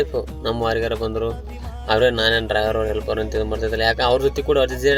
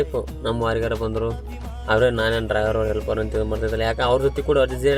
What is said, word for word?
ನಮ್ಮ ವಾರಿಗಾರ ಬಂದರು ಅವರೇ ನಾನೇನು ಡ್ರೈವರ್ ಅವ್ರು ಹೆಲ್ಪರ್ ಅಂತ ಇದು ಮಾಡ್ತಿದ್ದಿಲ್ಲ. ಯಾಕೆ ಅವ್ರ ಜೊತೆ ಕೂಡ ಅರ್ಜಿ